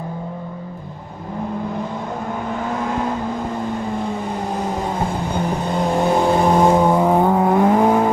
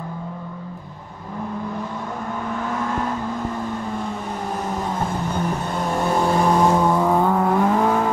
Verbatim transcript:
(no speech)